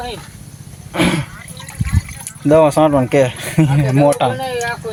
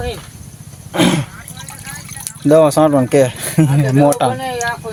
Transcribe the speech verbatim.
દવા છાંટવાનું કે મોટા